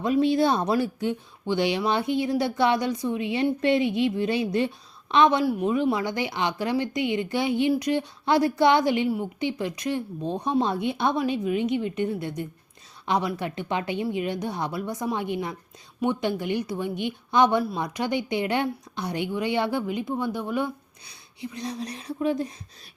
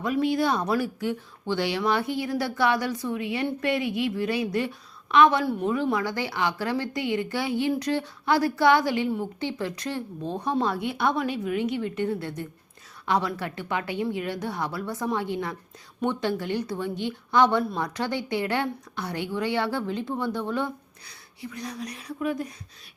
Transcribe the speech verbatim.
அவள் மீது அவனுக்கு உதயமாகி இருந்த காதல் சூரியன் பெருகி விரைந்து அவன் முழு மனதை ஆக்கிரமித்து இருக்க இன்று அது காதலில் முக்தி பெற்று மோகமாகி அவனை விழுங்கிவிட்டிருந்தது. அவன் கட்டுப்பாட்டையும் இழந்து அவள் வசமாகினான். முத்தங்களில் துவங்கி அவன் மற்றதை தேட அரைகுறையாக விழிப்பு வந்தவளோ, இப்படிலாம் விளையாடக்கூடாது,